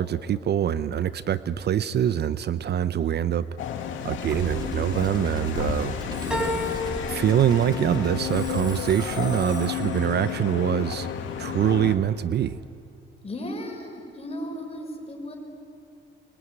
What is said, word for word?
of people in unexpected places, and sometimes we end up uh, getting to know them and uh, feeling like, yeah, this uh, conversation, uh, this sort of interaction was truly meant to be. Yeah, you know, it was, it was,